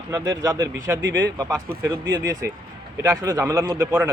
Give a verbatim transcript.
আপনাদের যাদের ভিসা দিবে বা পাসপোর্ট ফেরত দিয়ে দিয়েছে, এটা আসলে ঝামেলার মধ্যে পড়ে না।